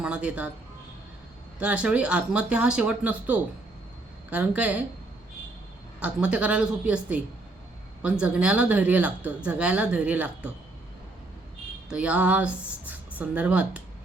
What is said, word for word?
मनात येतात. तर अशावेळी आत्महत्या हा शेवट नसतो. कारण काय, आत्महत्या करायला सोपी असते, पण जगण्याला धैर्य लागतं, जगायला धैर्य लागतं. तर या संदर्भात